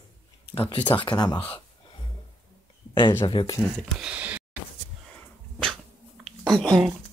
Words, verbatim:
À plus tard, calamar. Eh, j'avais aucune idée. Coucou.